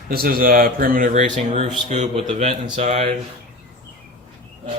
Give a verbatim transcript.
This is a Primitive Racing roof scoop with the vent inside. Uh,